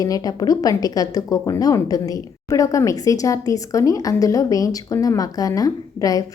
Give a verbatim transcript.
తినేటప్పుడు పంటికి అతుక్కోకుండా ఉంటుంది. ఇప్పుడు ఒక మిక్సీ జార్ తీసుకొని అందులో వేయించుకున్న మకానా, డ్రై